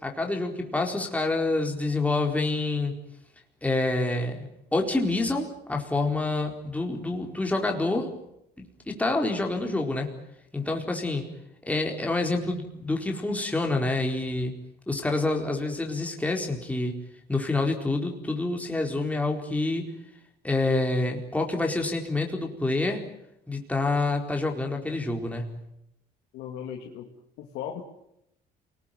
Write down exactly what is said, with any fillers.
A cada jogo que passa, os caras desenvolvem, é, otimizam a forma do, do, do jogador estar ali jogando o jogo, né? Então, tipo assim, é, é um exemplo do que funciona, né? E os caras, às, às vezes, eles esquecem que, no final de tudo, tudo se resume ao que... É, qual que vai ser o sentimento do player de estar tá, tá jogando aquele jogo, né? Não, realmente, o, o foco